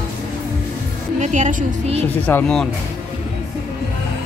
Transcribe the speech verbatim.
Ini Tiara sushi. Sushi salmon.